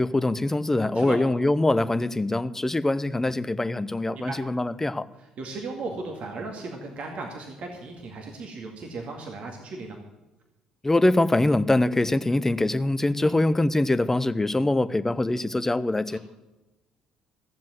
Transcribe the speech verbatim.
互动轻松自然，偶尔用幽默来缓解紧张，持续关心和耐心陪伴也很重要，关系会慢慢变好。如果对方反应冷淡呢，可以先停一停，给些空间，之后用更间接的方式，比如说默默陪伴或者一起做家务来减